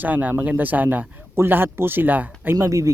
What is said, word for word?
Sana, maganda sana kung lahat po sila ay mabibigyan